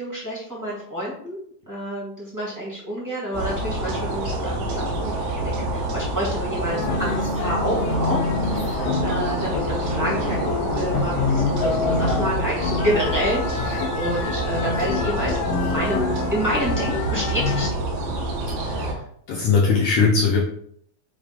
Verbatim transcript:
schlecht von meinen Freunden. Ähm, das mache ich eigentlich ungern, aber natürlich manchmal muss ich Sachen lassen, wo ich mir denke: „Oh, ich bräuchte aber jeweils 'n anderes Paar Augen auch.“ Äh, dann dann frage ich halt immer, was sie so über Sachen sagen, eigentlich so generell. Und, äh, dann werde ich immer in meinem in meinem Denken bestätigt. Das ist natürlich schön zu hören.